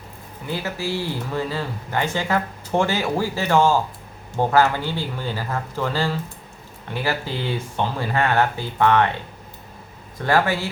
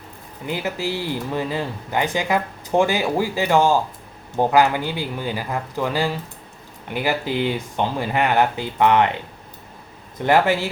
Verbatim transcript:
อันนี้ก็ตีหมื่นหนึ่งได้เช็คครับโชว์ได้อุ้ยได้ดอบวกพลังวันนี้ไปอีกหมื่นนะครับตัวหนึ่งอันนี้ก็ตีสองหมื่นห้าแล้วตีไปเสร็จแล้วไปนี้